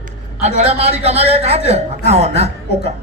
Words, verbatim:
adole mali kama yeye kaje akaona oka